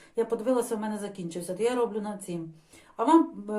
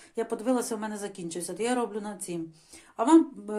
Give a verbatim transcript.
Я подивилася, у мене закінчився, то я роблю над цим. А вам